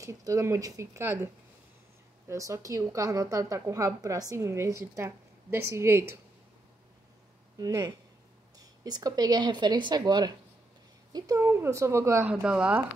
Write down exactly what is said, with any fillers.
aqui toda modificada. Só que o carro não tá, tá com o rabo pra cima em vez de tá desse jeito, né? Isso que eu peguei a referência agora. Então eu só vou guardar lá.